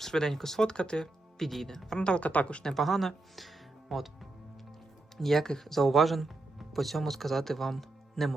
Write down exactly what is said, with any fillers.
швиденько сфоткати, підійде. Фронталка також непогана. От. Ніяких зауважень по цьому сказати вам